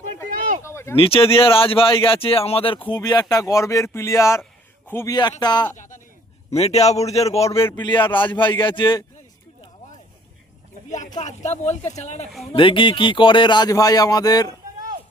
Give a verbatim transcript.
নিচে দিয়ে রাজভাই গেছে, আমাদের খুবই একটা গর্বের প্লেয়ার, খুবই একটা মেটিয়া বুর্জের গর্বের প্লেয়ার রাজভাই গেছে। দেখি কি করে রাজভাই আমাদের।